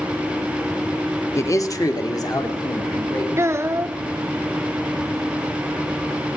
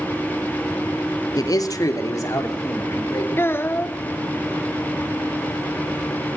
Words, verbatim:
It is true that he was out of payment completely.